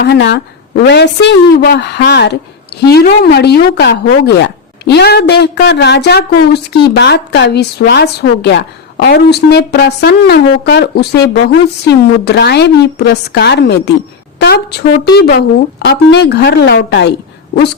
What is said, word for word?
पहना वैसे ही वह हार हीरो मड़ियों का हो गया। यह देखकर राजा को उसकी बात का विश्वास हो गया और उसने प्रसन्न होकर उसे बहुत सी मुद्राएं भी पुरस्कार में दी। तब छोटी बहू अपने घर लौट आई। उस